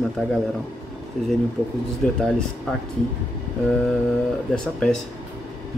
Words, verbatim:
tá, galera? Ó, vocês verem um pouco dos detalhes aqui uh, dessa peça.